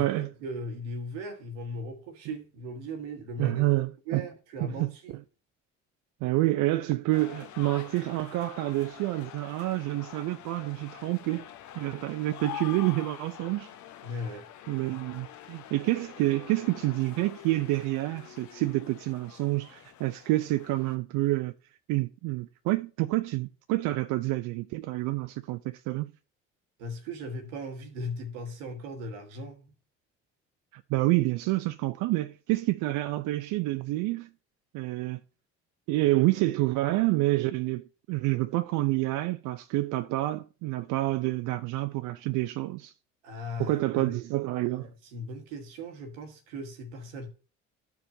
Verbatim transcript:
Ouais. qu'il est ouvert, ils vont me reprocher. Ils vont me dire, mais le magasin est ouvert, tu as menti. Ben oui, et là, tu peux mentir encore par-dessus en disant ah, je ne savais pas, je me suis trompé. Il a, il a calculé les mensonges. Ouais, ouais. Mais, et qu'est-ce que qu'est-ce que tu dirais qui est derrière ce type de petits mensonges? Est-ce que c'est comme un peu euh, une, une- Ouais, pourquoi tu pourquoi tu n'aurais pas dit la vérité, par exemple, dans ce contexte-là? Parce que j'avais pas envie de dépenser encore de l'argent. Ben oui, bien sûr, ça je comprends, mais qu'est-ce qui t'aurait empêché de dire euh, et, euh, oui, c'est ouvert, mais je n'ai je ne veux pas qu'on y aille parce que papa n'a pas de- d'argent pour acheter des choses. Pourquoi Ah, t'as pas dit ça, par exemple? c'est une bonne question. Je pense que c'est par simple.